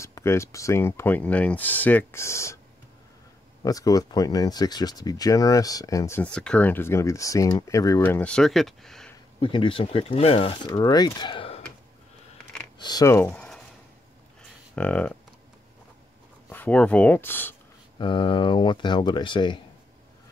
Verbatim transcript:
guy's saying zero point nine six. Let's go with zero point nine six just to be generous, and since the current is going to be the same everywhere in the circuit, we can do some quick math, right? So, uh, four volts, uh, what the hell did I say?